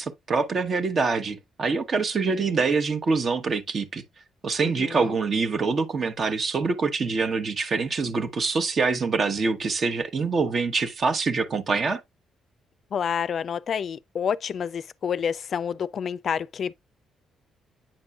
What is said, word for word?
sua própria realidade. Aí eu quero sugerir ideias de inclusão para a equipe. Você indica Uhum. algum livro ou documentário sobre o cotidiano de diferentes grupos sociais no Brasil que seja envolvente e fácil de acompanhar? Claro, anota aí. Ótimas escolhas são o documentário